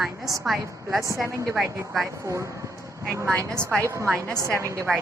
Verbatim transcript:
minus five plus seven divided by four and minus five minus seven divided